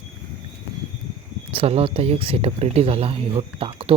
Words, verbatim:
चला आता एक सेटअप रेडी झाला, ह्यो टाकतो